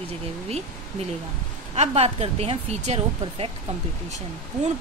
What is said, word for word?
जगह भी मिलेगा। अब बात करते हैं फीचर ऑफ परफेक्ट कंपटीशन, पूर्ण